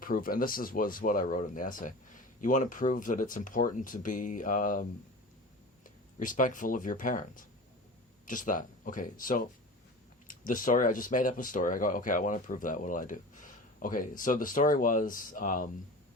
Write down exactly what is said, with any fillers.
prove, and this is was what I wrote in the essay, you want to prove that it's important to be um, respectful of your parents. Just that. Okay, so the story, I just made up a story. I go, okay, I want to prove that. What do I do? Okay, so the story was, um,